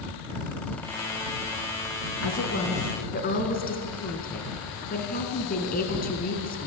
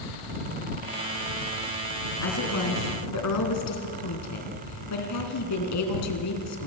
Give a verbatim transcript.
As it was, the Earl was disappointed, but had he been able to read the